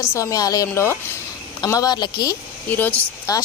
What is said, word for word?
స్వామి ఆలయంలో అమ్మవార్లకి ఈరోజు